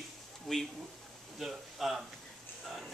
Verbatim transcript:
we the um, uh,